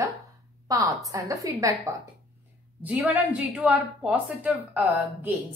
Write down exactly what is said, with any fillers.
paths and the feedback path. G one and G two are positive uh, gains.